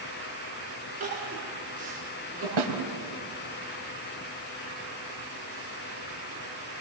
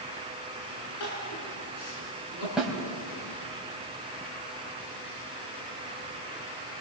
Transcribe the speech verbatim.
(no speech)